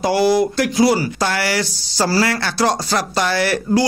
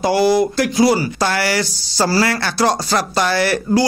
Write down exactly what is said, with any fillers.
โตกิกครุนแต่สำนักอักระสลับแต่ดู